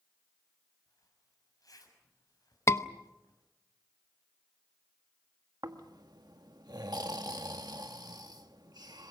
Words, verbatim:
(no speech)